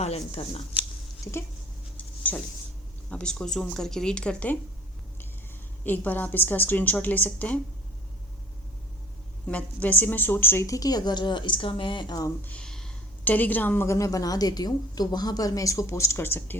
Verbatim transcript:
पालन करना। ठीक है, चलिए अब इसको जूम करके रीड करते हैं। एक बार आप इसका स्क्रीनशॉट ले सकते हैं। मैं वैसे मैं सोच रही थी कि अगर इसका मैं टेलीग्राम अगर मैं बना देती हूँ तो वहाँ पर मैं इसको पोस्ट कर सकती हूँ।